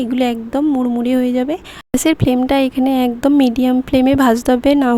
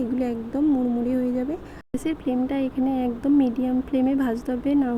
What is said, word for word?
এগুলো একদম মুড়মুড়ে হয়ে যাবে। গ্যাসের ফ্লেমটা এখানে একদম মিডিয়াম ফ্লেমে ভাজতে হবে, না